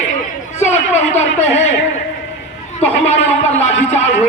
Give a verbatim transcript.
सड़क पर उतरते हैं तो हमारे ऊपर लाठीचार्ज हो